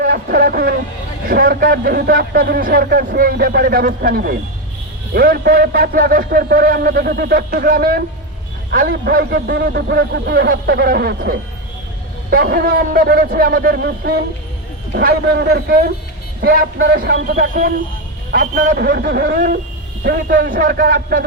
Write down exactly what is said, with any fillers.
আস্থা রাখুন, সরকার যেহেতু আপনাদেরই সরকার, সেই ব্যাপারে ব্যবস্থা নিবে। এরপরে পাঁচই আগস্টের পরে আমরা দেখেছি চট্টগ্রামে আলিফ ভাইকে দিনে দুপুরে কুপিয়ে হত্যা করা হয়েছে। তখনও আমরা বলেছি আমাদের মুসলিম ভাই বোনদেরকে যে আপনারা শান্ত থাকুন, আপনারা ধৈর্য ধরুন, যেহেতু এই সরকার আপনাদের